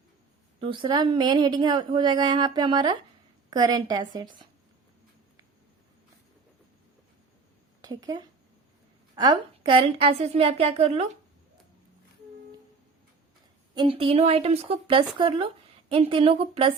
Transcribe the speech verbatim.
दूसरा main heading हो जाएगा यहाँ पे हमारा करेंट एसेट्स। ठीक है, अब करंट एसेट्स में आप क्या कर लो, इन तीनों आइटम्स को प्लस कर लो। इन तीनों को प्लस